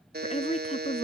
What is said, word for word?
For every cup of